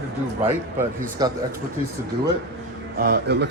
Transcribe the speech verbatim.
do right, but he's got the expertise to do it. Uh, it looks